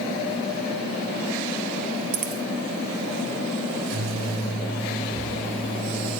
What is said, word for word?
(no speech)